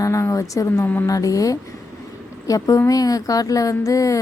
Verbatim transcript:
நாங்கள் வச்சுருந்தோம் முன்னாடியே. எப்போவுமே எங்கள் காட்டில் வந்து